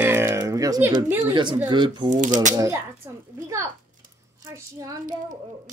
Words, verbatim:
Yeah, we got some good. We got some good pools out of that. We got some. We got Hacienda or.